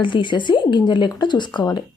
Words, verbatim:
తీసేసి గింజలు లేకుండా చూసుకోవాలి.